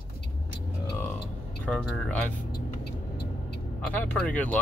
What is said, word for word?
Uh, Kroger, I've I've had pretty good luck